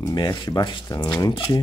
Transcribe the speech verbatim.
Mexe bastante.